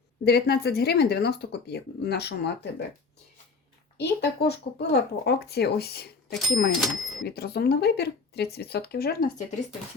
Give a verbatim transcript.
дев'ятнадцять гривень дев'яносто копійок в нашому АТБ. І також купила по акції ось такий майонез від Розумний вибір, тридцять відсотків жирності, триста